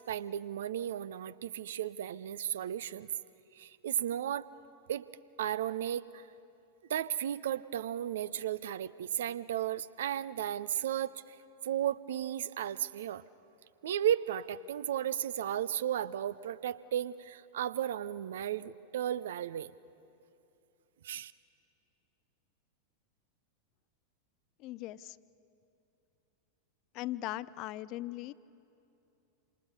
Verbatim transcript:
spending money on artificial wellness solutions. Is not it ironic that we cut down natural therapy centers and then search for peace elsewhere? Maybe protecting forests is also about protecting our own mental well being. Yes, and that ironically